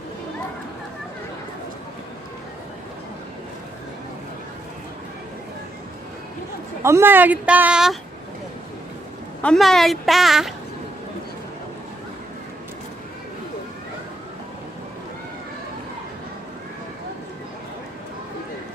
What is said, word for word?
엄마 여기 있다. 엄마 여기 있다.